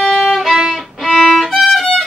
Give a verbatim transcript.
(no speech)